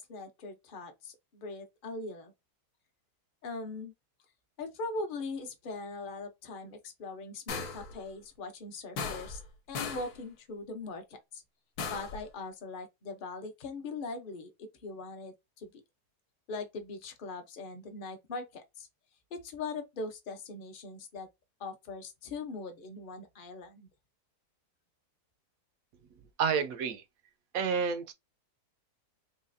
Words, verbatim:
let your thoughts breathe a little. Um, I probably spend a lot of time exploring small cafes, watching surfers, and walking through the markets. But I also like the valley can be lively if you want it to be, like the beach clubs and the night markets. It's one of those destinations that offers two moods in one island. I agree. And